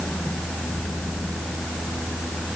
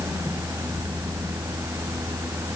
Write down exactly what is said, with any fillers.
(no speech)